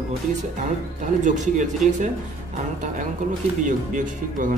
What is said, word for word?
ঠিক আছে। আমরা তাহলে যোগ শিখে গেছি, ঠিক আছে। আমরা এখন করবো কি বিয়োগ, বিয়োগ শিখবো এখন।